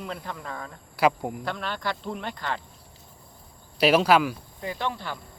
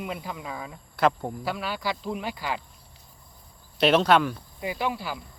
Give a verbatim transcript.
เหมือนทำนานะครับผมทำนาขาดทุนไม่ขาดแต่ต้องทำแต่ต้องท